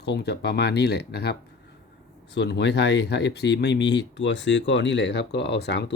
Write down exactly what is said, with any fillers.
คงจะประมาณนี้แหละนะครับส่วนหวยไทยถ้า เอฟ ซี ไม่มีตัวซื้อก็นี่แหละครับก็เอาสามตัว